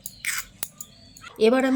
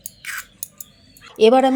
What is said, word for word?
এবার আমি